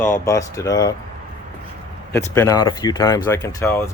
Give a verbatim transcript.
all busted up. It's been out a few times, I can tell. It's